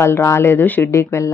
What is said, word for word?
వాళ్ళు రాలేదు, షిర్డీకి వెళ్ళాలి.